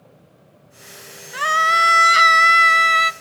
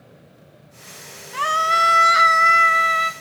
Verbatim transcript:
(no speech)